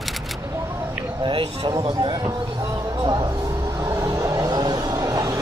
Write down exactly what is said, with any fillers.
에이 잘못했네.